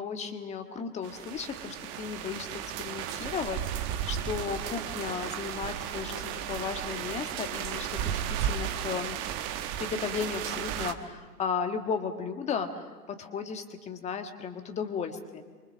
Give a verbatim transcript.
Очень круто услышать то, что ты не боишься экспериментировать, что кухня занимает в твоей жизни такое важное место, и что ты действительно к э, приготовлению абсолютно а, любого блюда подходишь с таким, знаешь, прям вот удовольствием.